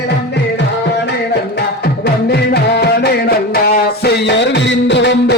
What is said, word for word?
செய்யர் விரிந்த வந்து